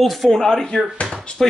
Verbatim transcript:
Old phone out of here. Just play